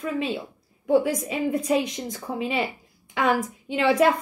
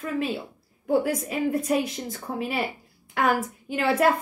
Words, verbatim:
for a meal, but there's invitations coming in. And, you know, I definitely